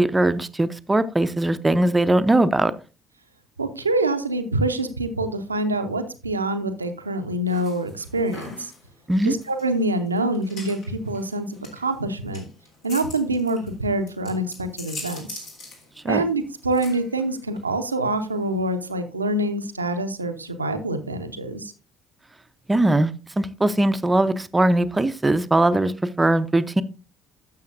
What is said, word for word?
The urge to explore places or things they don't know about. Well, curiosity pushes people to find out what's beyond what they currently know or experience. hmm Discovering the unknown can give people a sense of accomplishment and help them be more prepared for unexpected events. Sure. And exploring new things can also offer rewards like learning, status, or survival advantages. Yeah. Some people seem to love exploring new places, while others prefer routine.